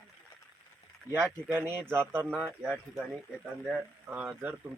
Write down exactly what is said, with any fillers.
या ठिकाणी जाताना या ठिकाणी एखाद्या जर तुम